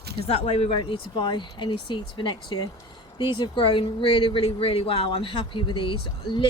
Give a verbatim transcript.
because that way we won't need to buy any seeds for next year. These have grown really, really, really well. I'm happy with these. Literally